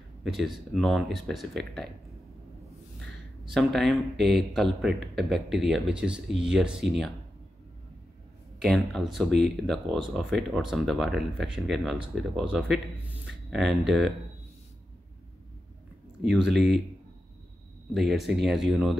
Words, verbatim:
which is non-specific type. Sometimes a culprit, a bacteria which is Yersinia, can also be the cause of it, or some of the viral infection can also be the cause of it. And uh, usually the Yersinia, as you know,